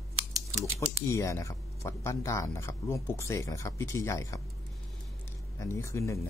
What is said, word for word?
หลวงพ่อเอียนะครับวัดบ้านด่านนะครับร่วมปลุกเสกนะครับพิธีใหญ่ครับอันนี้คือหนึ่ง